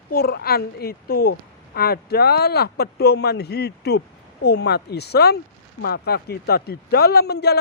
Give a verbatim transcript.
Quran itu adalah pedoman hidup umat Islam, maka kita di dalam menjalankan